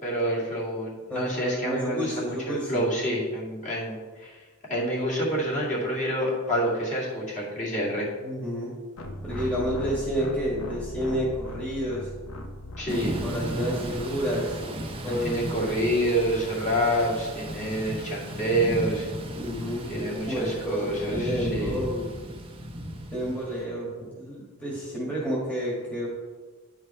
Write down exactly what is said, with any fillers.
pero el flow, no sé, es que a mí Tu me gusta gusto, tu mucho el flow, gusto. sí. En, en, en mi gusto personal, yo prefiero, para lo que sea, escuchar Cris R. Ujú. Porque digamos, Bless tiene que, Bless tiene corridos, Sí, oraciones así duras. él tiene corridos, raps, tiene chanteos, Ujú. tiene Tiene como muchas de todo, cosas, tiene de sí. todo. Tiene un bolero. Pues siempre como que, que